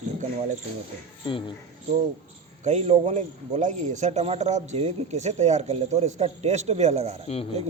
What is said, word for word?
Chicken वाले कुओं पे। तो कई लोगों ने बोला कि ऐसा टमाटर आप जैविक में कैसे तैयार कर लेते हो और इसका टेस्ट भी अलग आ रहा है, लेकिन